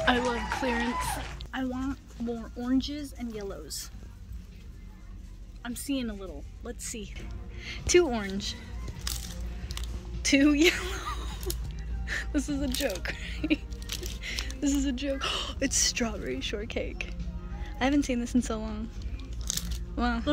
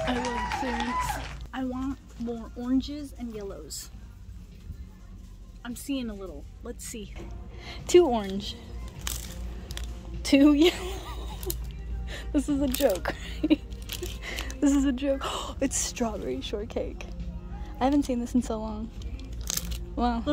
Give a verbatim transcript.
I love clearance. I want more oranges and yellows. I'm seeing a little. Let's see. Two orange. Two yellow. This is a joke. This is a joke. It's strawberry shortcake. I haven't seen this in so long. Wow.